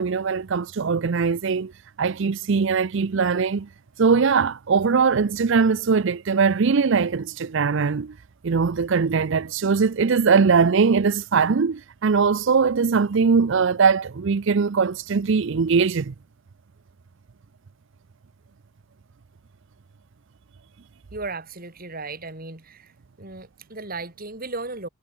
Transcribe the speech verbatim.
you know when it comes to organizing. I keep seeing and I keep learning. So yeah, overall Instagram is so addictive. I really like Instagram, and you know the content that shows it, it is a learning, it is fun, and also it is something uh, that we can constantly engage in. You are absolutely right. I mean, mm, the liking, we learn a lot.